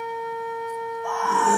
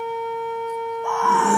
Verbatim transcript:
(no speech)